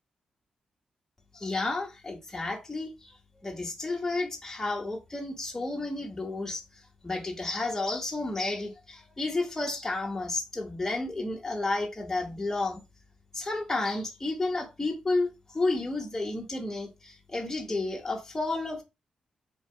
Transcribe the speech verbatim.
Yeah, exactly. The digital words have opened so many doors, but it has also made it easy for scammers to blend in like they belong. Sometimes even a people who use the internet every day uh, fall